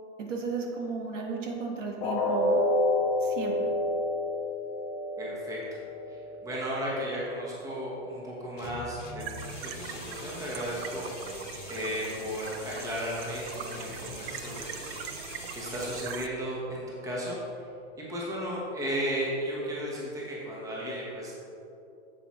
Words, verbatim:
Entonces es como una lucha contra el tiempo siempre. Perfecto. Bueno, ahora que ya conozco un poco más de tu, de tu situación, te agradezco eh, por aclararme y ponerme en contexto de lo que está sucediendo en tu caso. Y pues bueno, eh, yo quiero decirte que cuando alguien pues